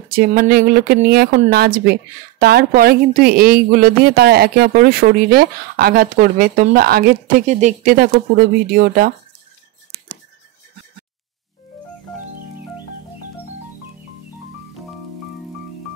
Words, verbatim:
যে মানে এগুলোকে নিয়ে এখন নাচবে, তারপরে কিন্তু এইগুলো দিয়ে তারা একে অপরের শরীরে আঘাত করবে। তোমরা আগের থেকে দেখতে থাকো পুরো ভিডিওটা।